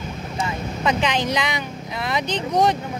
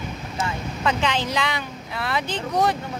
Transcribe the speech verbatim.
Pagkain. Pagkain lang. Ah, di good.